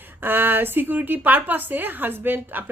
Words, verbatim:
security পারপাসে husband